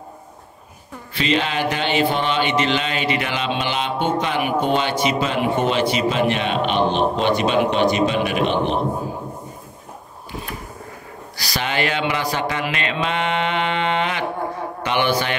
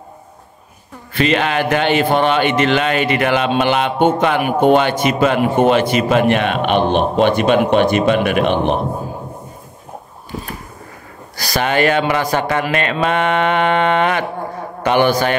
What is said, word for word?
fi adai faraidillah, di dalam melakukan kewajiban-kewajibannya Allah, kewajiban-kewajiban dari Allah. Saya merasakan nikmat kalau saya